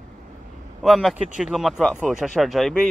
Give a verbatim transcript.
U hemmhekk iċ-ċiklu mat-traqfux għax ġajbi